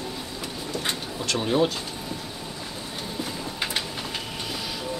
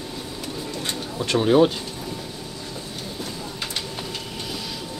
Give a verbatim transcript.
Hoćemo li ovdje?